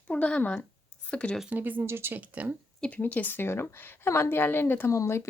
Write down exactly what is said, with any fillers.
Burada hemen sıkıca üstüne bir zincir çektim. İpimi kesiyorum. Hemen diğerlerini de tamamlayıp